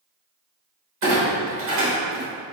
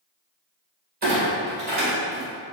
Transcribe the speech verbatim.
(no speech)